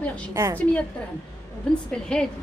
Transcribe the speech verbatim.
ستمية درهم. وبالنسبه لهذه